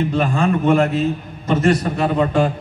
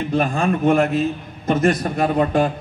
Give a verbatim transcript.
लहानको लागि प्रदेश सरकारबाट